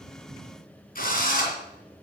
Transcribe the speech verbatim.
(no speech)